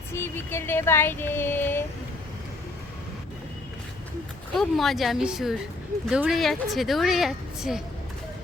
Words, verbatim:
বিকেলে বাইরে খুব মজা। মিশুর দৌড়ে যাচ্ছে দৌড়ে যাচ্ছে